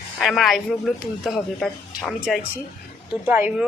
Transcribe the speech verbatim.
আর আমার আইব্রোগুলো তুলতে হবে, বাট আমি চাইছি দুটো আইব্রো